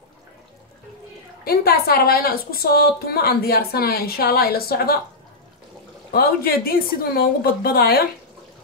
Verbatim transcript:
intaas arba ina isku soo tumo aan diyaarsanaya insha Allah ila socdo oo u jeedin sidoo noogu badbadaayo